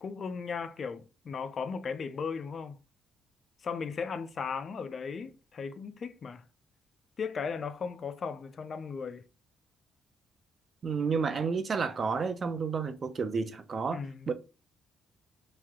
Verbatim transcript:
cũng ưng nha, kiểu nó có một cái bể bơi đúng không, xong mình sẽ ăn sáng ở đấy, thấy cũng thích mà. Tiếc cái là nó không có phòng dành cho năm người. Ừ, nhưng mà em nghĩ chắc là có đấy, trong trung tâm thành phố kiểu gì chả Ừ. có. Bởi